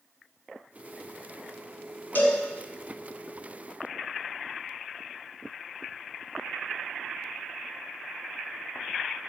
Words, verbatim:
(no speech)